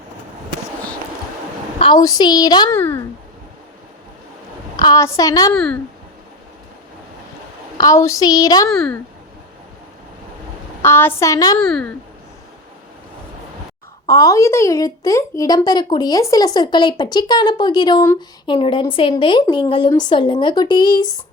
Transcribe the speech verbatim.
ఔసీరం ఆసనం ఔసీరం ஆசனம். ஆயுத எழுத்து இடம்பெறக்கூடிய சில சொற்களை பற்றி காணப்போகிறோம். என்னுடன் சேர்ந்து நீங்களும் சொல்லுங்க குட்டீஸ்.